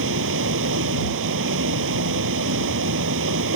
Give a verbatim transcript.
(no speech)